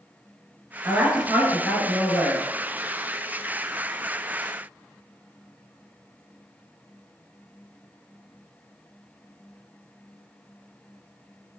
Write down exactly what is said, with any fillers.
I like to punch without real words.